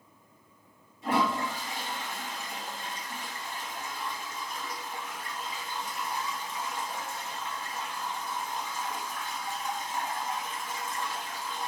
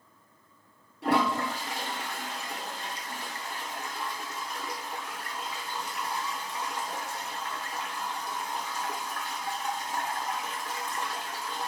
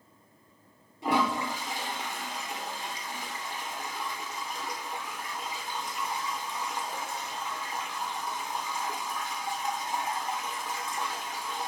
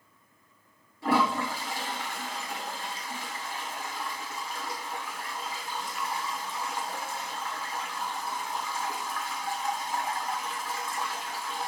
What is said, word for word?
(no speech)